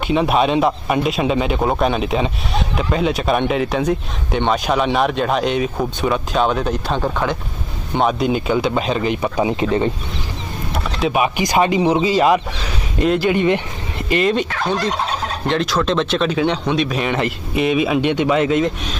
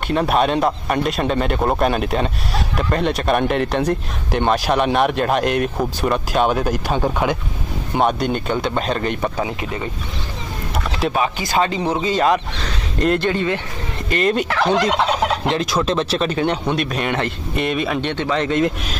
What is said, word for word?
इन्होंने धारें का अंडे शंडे मेरे को कहना दिते हैं तो पहले चक्कर अंडे दिते सी तो माशाल्लाह नर जड़ा ये भी खूबसूरत थे आवदे तो इतना कर खड़े मादी निकल तो बाहर गई पता नहीं किधे गई। तो बाकी साड़ी मुर्गी यार ये जी वे ये भी होंगी जड़ी छोटे बच्चे कड़ी खड़ने होंगी भेड़ है ये भी अंडियां ते बाहे गई वे।